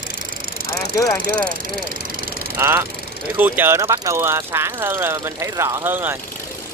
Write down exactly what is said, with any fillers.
Ăn trước, ăn trước, ăn trước. Đó, cái khu chờ nó bắt đầu sáng hơn rồi, mình thấy rõ hơn rồi.